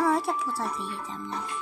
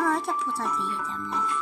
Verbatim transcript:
Ağaca potato yedemler.